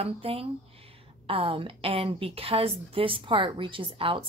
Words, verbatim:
something, um, and because this part reaches out